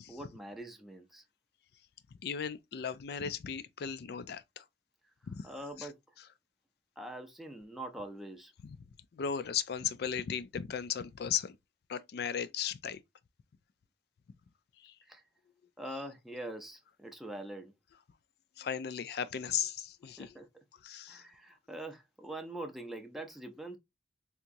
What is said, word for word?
what marriage means. Even love marriage people know that. Uh, but I have seen not always. Bro, responsibility depends on person, not marriage type. Uh, yes, it's valid. Finally, happiness. Uh, one more thing, like that's depends.